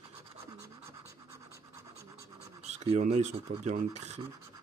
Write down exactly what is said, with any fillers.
Parce qu'il y en a, ils sont pas bien ancrés.